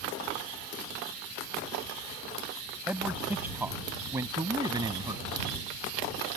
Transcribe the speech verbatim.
Edward Hitchcock went to live in Amherst.